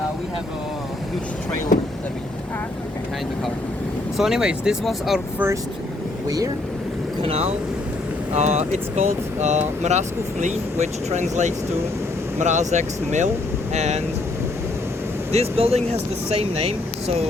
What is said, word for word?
Uh, we have a huge trailer that we ah, okay. behind the car. So anyways, this was our first weir canal. Uh, it's called uh, Mrázkův mlýn, which translates to Mrázek's mill, and this building has the same name, so